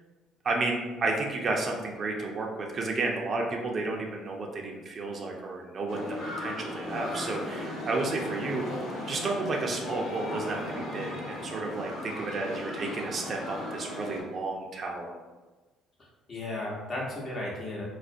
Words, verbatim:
I mean, I think you got something great to work with because again, a lot of people they don't even know what that even feels like or know what the potential they have. So I would say for you, just start with like a small goal. It doesn't have to be big, and sort of like think of it as you're taking a step up this really long tower. Yeah, that's a good idea.